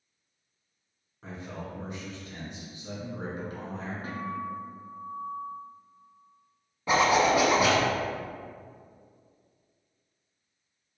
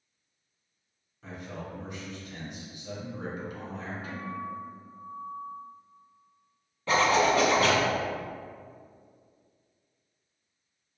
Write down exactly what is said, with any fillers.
I felt Mercer's tense, sudden grip upon my arm.